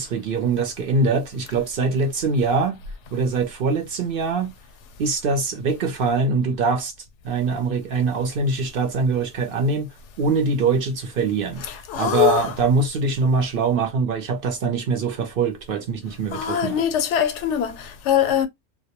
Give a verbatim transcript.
Regierung das geändert. Ich glaube, seit letztem Jahr oder seit vorletztem Jahr ist das weggefallen und du darfst eine, Amerik- eine ausländische Staatsangehörigkeit annehmen, ohne die deutsche zu verlieren. Aber oh. da musst du dich nochmal schlau machen, weil ich habe das dann nicht mehr so verfolgt, weil es mich nicht mehr betroffen hat. Oh, nee, das wäre echt wunderbar. Weil, äh,